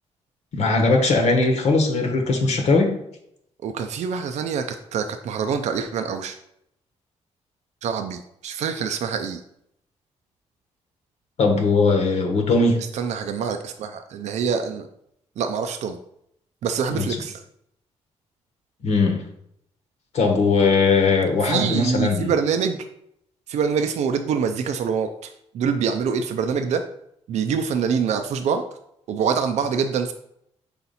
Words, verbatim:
ما عجبكش اغاني ليه خالص غير القسم الشكاوي؟ وكان في واحدة ثانية كانت كانت مهرجان تقريبا أو شعبي، مش فاكر كان اسمها إيه. طب و... وتومي؟ استنى هجمع لك اسمها، إن هي إن... لا معرفش توم، بس بحب فليكس. امم. طب و... وحد في في مثلا؟ برنامج في برنامج اسمه ريد بول مزيكا صالونات. دول بيعملوا إيه في البرنامج ده؟ بيجيبوا فنانين ما يعرفوش بعض وبعاد عن بعض جدا